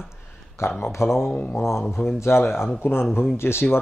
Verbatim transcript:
కర్మఫలం మనం అనుభవించాలి అనుకుని అనుభవించేసేవారు